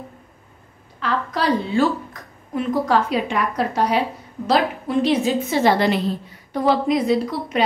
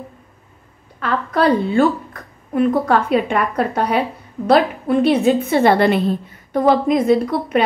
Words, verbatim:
आपका लुक उनको काफ़ी अट्रैक्ट करता है, बट उनकी ज़िद से ज़्यादा नहीं। तो वो अपनी ज़िद को